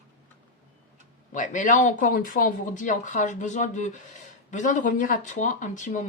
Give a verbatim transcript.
Ouais, mais là, encore une fois, on vous redit ancrage, besoin de, besoin de revenir à toi un petit moment.